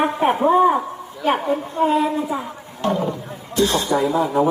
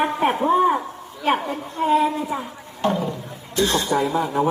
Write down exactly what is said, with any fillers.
แบบว่าอยากเป็นแฟนนะจ๊ะพี่ขอบใจมากนะ